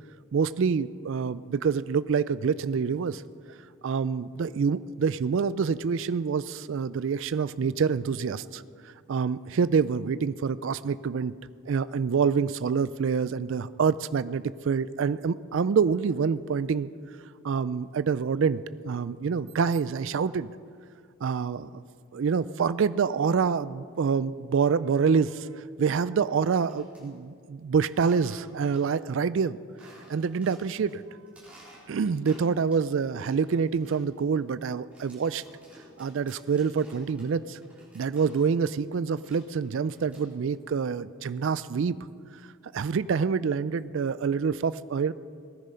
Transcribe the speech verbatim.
mostly uh, because it looked like a glitch in the universe. Um, the, hu- the humor of the situation was uh, the reaction of nature enthusiasts. Um, here they were waiting for a cosmic event uh, involving solar flares and the Earth's magnetic field, and I'm, I'm the only one pointing um, at a rodent. Um, you know, guys, I shouted. Uh, you know, forget the aura um, bor- borealis. We have the aura bushtalis uh, li- right here, and they didn't appreciate it. They thought I was uh, hallucinating from the cold, but I, I watched uh, that squirrel for twenty minutes that was doing a sequence of flips and jumps that would make a gymnast weep. Every time it landed uh, a little puff, uh,